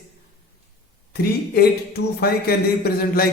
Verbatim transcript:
three eight two five can represent like